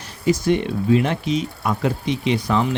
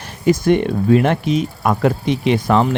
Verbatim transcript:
इस वीणा की आकृति के सामने